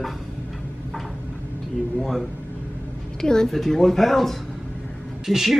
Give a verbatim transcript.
fifty-one. fifty-one pounds. She's shooting.